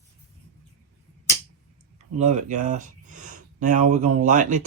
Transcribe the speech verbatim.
Love it, guys. Now we're going to lightly